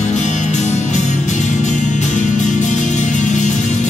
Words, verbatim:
(no speech)